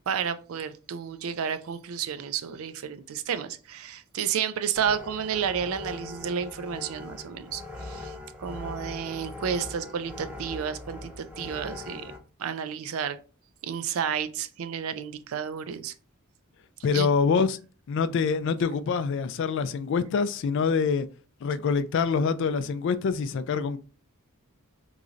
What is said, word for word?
para poder tú llegar a conclusiones sobre diferentes temas. Entonces siempre he estado como en el área del análisis de la información más o menos, como de encuestas cualitativas, cuantitativas, eh, analizar insights, generar indicadores. Pero vos no te, no te ocupabas de hacer las encuestas, sino de recolectar los datos de las encuestas y sacar con